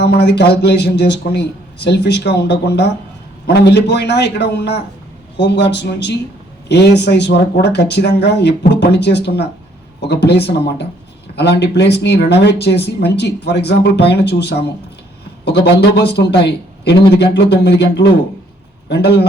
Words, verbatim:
మనది క్యాల్కులేషన్ చేసుకొని సెల్ఫిష్గా ఉండకుండా మనం వెళ్ళిపోయినా ఇక్కడ ఉన్న హోంగార్డ్స్ నుంచి ఏఎస్ఐస్ వరకు కూడా ఖచ్చితంగా ఎప్పుడు పనిచేస్తున్న ఒక ప్లేస్ అన్నమాట. అలాంటి ప్లేస్ని రెనోవేట్ చేసి మంచి ఫర్ ఎగ్జాంపుల్ పైన చూసాము ఒక బందోబస్తు ఉంటాయి, ఎనిమిది గంటలు తొమ్మిది గంటలు వెంటలు